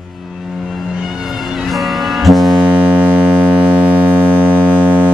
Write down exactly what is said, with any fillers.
(no speech)